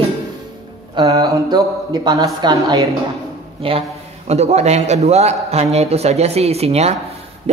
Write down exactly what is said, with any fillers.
uh, untuk dipanaskan airnya ya. Untuk wadah yang kedua hanya itu saja sih isinya.